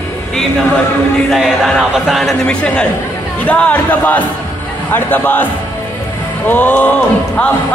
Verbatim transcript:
Team number ടൂവിന്റെ ഏതാണ് അവസാന നിമിഷങ്ങൾ. ഇതാ അടുത്ത പാസ്, അടുത്ത പാസ്. ഓ